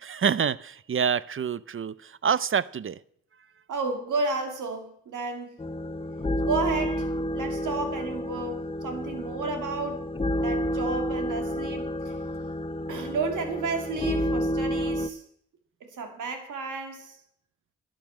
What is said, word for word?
Yeah, true, true. I'll start today. Oh, good also. Then go ahead. Let's talk and uh, something more about that job and uh, sleep. Don't sacrifice sleep for studies. It's a backfires.